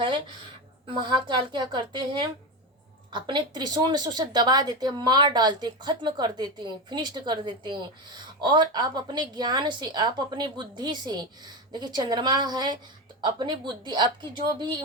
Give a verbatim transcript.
है। महाकाल क्या करते हैं, अपने त्रिशूल से उसे दबा देते हैं, मार डालते हैं, खत्म कर देते हैं, फिनिश्ड कर देते हैं। और आप अपने ज्ञान से, आप अपनी बुद्धि से, देखिए चंद्रमा है तो अपनी बुद्धि, आपकी जो भी